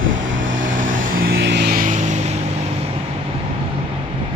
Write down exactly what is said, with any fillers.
(no speech)